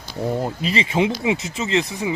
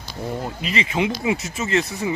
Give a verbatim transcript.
어, 이게 경복궁 뒤쪽이에요, 스승님?